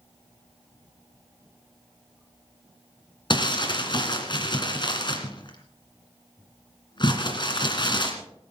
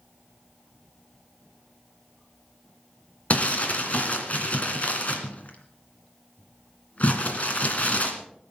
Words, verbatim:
(no speech)